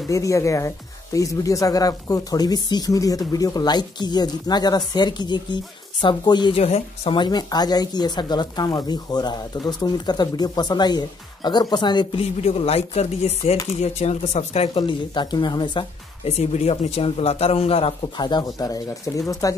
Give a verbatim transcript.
दे दिया गया है। तो इस वीडियो से अगर आपको थोड़ी भी सीख मिली है तो वीडियो को लाइक कीजिए, जितना ज़्यादा शेयर कीजिए कि सबको ये जो है समझ में आ जाए कि ऐसा गलत काम अभी हो रहा है। तो दोस्तों उम्मीद करता हूँ वीडियो पसंद आई है। अगर पसंद है प्लीज़ वीडियो को लाइक कर दीजिए, शेयर कीजिए, चैनल को सब्सक्राइब कर लीजिए, ताकि मैं हमेशा ऐसी वीडियो अपने चैनल पर लाता रहूँगा और आपको फायदा होता रहेगा। चलिए दोस्तों।